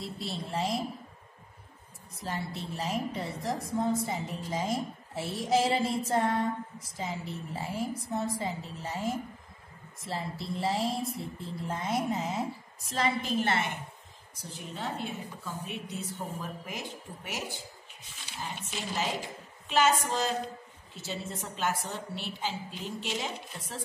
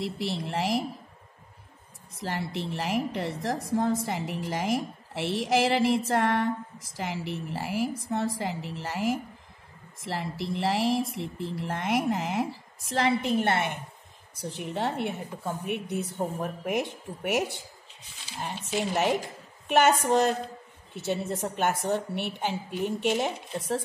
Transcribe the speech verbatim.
Sleeping line, slanting line touch the small standing line. I ऐरणीचा standing line, small standing line, slanting line, sleeping line and slanting line. So children, you have to complete this homework page, two page and same like classwork. Teacher ने जसं classwork neat and clean केले तसंच